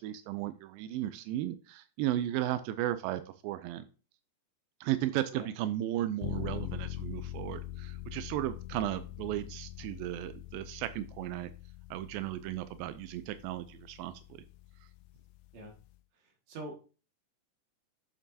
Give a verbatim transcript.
based on what you're reading or seeing, you know, you're gonna have to verify it beforehand. I think that's going to become more and more relevant as we move forward, which is sort of kind of relates to the the second point I, I would generally bring up about using technology responsibly. Yeah. So